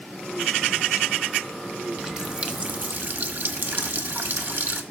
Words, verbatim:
(no speech)